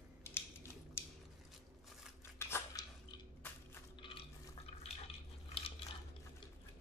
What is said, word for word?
(no speech)